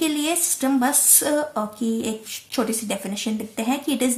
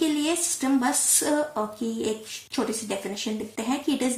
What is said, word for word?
के लिए सिस्टम बस की एक छोटी सी डेफिनेशन लिखते हैं कि इट इज